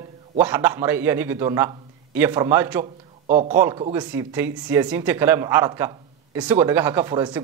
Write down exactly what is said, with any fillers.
waxa dhaxmaray iyaan igi doona iyo farmaajo oo qoolka uga siibtay siyaasiyiinta kale mucaaradka isagoo dhagaha ka furay